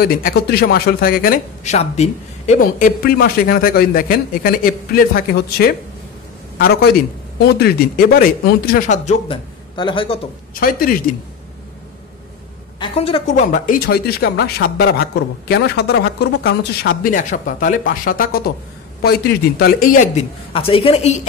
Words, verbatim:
দিন একত্রিশে মাস হলে থাকে এখানে সাত দিন, এবং এপ্রিল মাসে এখানে থাকে কয়দিন দেখেন, এখানে এপ্রিলের থাকে হচ্ছে আরো কয়দিন, উনত্রিশ দিন। এবারে উনত্রিশ আর সাত যোগ দেন, তাহলে হয় কত, ছয়ত্রিশ দিন। এখন যেটা করবো আমরা, এই ছয়ত্রিশকে আমরা সাত দ্বারা ভাগ করব। কেন সাত দ্বারা ভাগ করবো, কারণ হচ্ছে সাত দিন এক সপ্তাহ, তাহলে পাঁচ সাতা কত, পঁয়ত্রিশ দিন, তাহলে এই একদিন। আচ্ছা এখানে এই